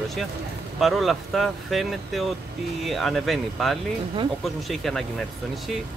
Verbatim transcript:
Ρωσία. Παρ' όλα αυτά φαίνεται ότι ανεβαίνει πάλι, mm-hmm. ο κόσμος έχει ανάγκη να έρθει στο νησί.